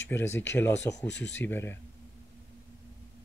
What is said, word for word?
برسه کلاس خصوصی بره.